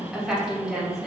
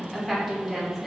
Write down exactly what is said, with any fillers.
affecting density.